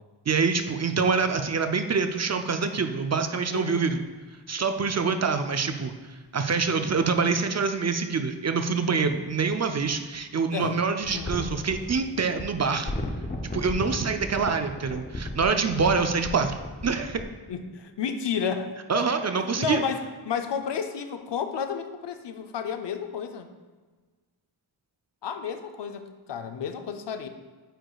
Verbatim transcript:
E aí, tipo, então era assim, era bem preto o chão por causa daquilo. Eu basicamente não vi o vidro. Só por isso eu aguentava, mas tipo, a festa, eu, eu trabalhei sete horas e meia seguidas. Eu não fui no banheiro nenhuma vez. Eu, na minha hora de descanso, eu fiquei em pé no bar. Tipo, eu não saí daquela área, entendeu? Na hora de ir embora, eu saí de quatro. Mentira! Aham, uhum, eu não consegui. Não, mas, mas compreensível, completamente compreensível. Eu faria a mesma coisa. A mesma coisa, cara. A mesma coisa eu faria.